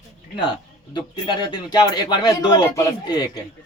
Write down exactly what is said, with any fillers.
ठीक ना, दो तीन काटे तीन क्या, एक बार में दो प्लस एक